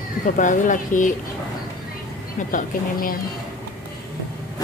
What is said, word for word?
Bapak lagi ngetok ke memean.